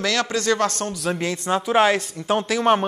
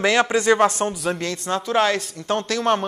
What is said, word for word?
Também a preservação dos ambientes naturais. Então tem uma